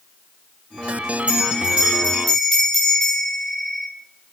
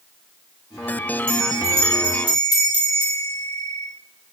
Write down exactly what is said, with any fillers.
(no speech)